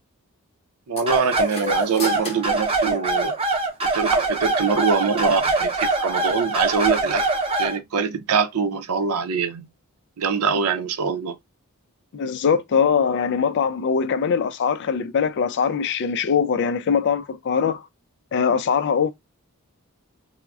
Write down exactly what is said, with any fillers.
والله وأنا كمان أنا عايز أقول لك برضه جربته. فطرت فطرت مرة مرة في رمضان، عايز أقول لك الأكل يعني الكواليتي بتاعته ما شاء الله عليه يعني، جامدة أوي يعني ما شاء الله. بالظبط اه، يعني مطعم، وكمان الاسعار خلي بالك الاسعار مش مش اوفر، يعني في مطاعم في القاهره آه، اسعارها